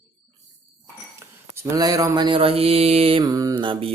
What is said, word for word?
Bismillahirrahmanirrahim. Nabi